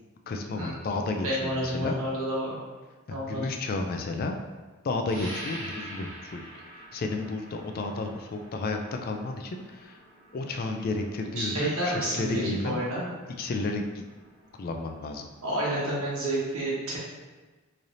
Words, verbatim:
kısmı var. Dağda Benim geçiyor mesela. araştırmalarda da var. Ya Anladım. gümüş çağı mesela dağda geçiyor, buzlu. Şu senin buzda o dağda o soğukta hayatta kalman için o çağın gerektirdiği Şey der misin özgü peki bu giymen, oyuna? iksirleri gi- kullanman lazım. Aileden en zevkli